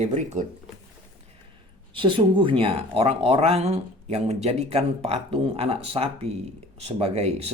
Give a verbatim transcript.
berikut. Sesungguhnya orang-orang yang menjadikan patung anak sapi sebagai